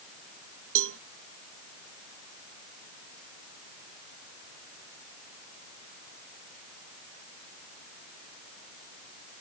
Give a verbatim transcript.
(no speech)